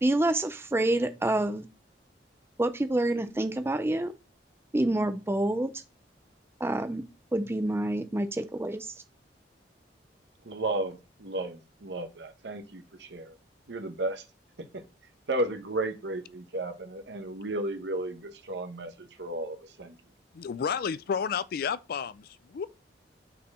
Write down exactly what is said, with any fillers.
be less afraid of what people are going to think about you. Be more bold, um, would be my, my takeaways. Love, love, love that. Thank you for sharing. You're the best. That was a great, great recap and a, and a really, really good, strong message for all of us. Thank you. Riley throwing out the F-bombs. Whoop.